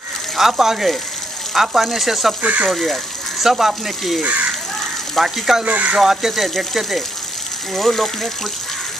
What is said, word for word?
आप आ गए, आप आने से सब कुछ हो गया, सब आपने किए। बाकी का लोग जो आते थे देखते थे वो लोग ने कुछ